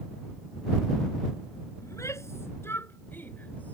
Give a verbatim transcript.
Mister Penis.